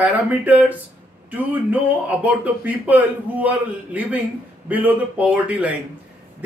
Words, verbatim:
parameters to know about the people who are living below the poverty line.